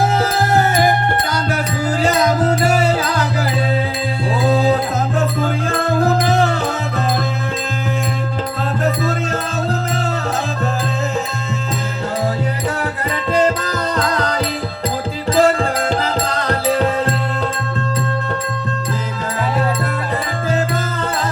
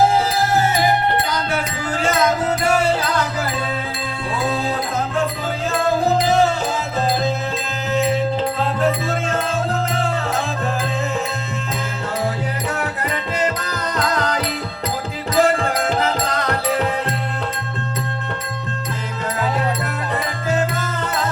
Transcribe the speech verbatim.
चांद सूर्या उदया गळे ओ चांद सूर्या उदया गळे चांद सूर्या उदया गळे ये गगटे बाई मोती गोंधळ